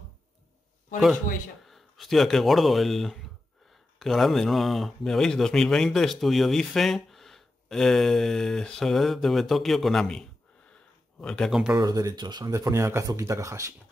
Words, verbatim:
Por eso, eso. Hostia, qué gordo, el... Qué grande, ¿no? Mira, ¿veis? dos mil veinte, estudio dice... Eh, T V Tokyo Konami. El que ha comprado los derechos. Antes ponía Kazuki Takahashi.